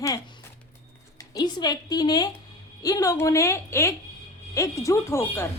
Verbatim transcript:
हैं। इस व्यक्ति ने, इन लोगों ने एक एकजुट होकर